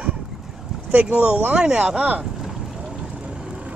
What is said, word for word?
Taking a little line out, huh?